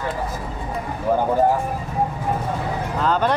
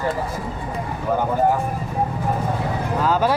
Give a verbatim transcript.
Ah,